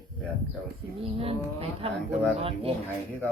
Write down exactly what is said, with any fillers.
แปดเก้าสิบมีเงินไปทำบุญบ่เด้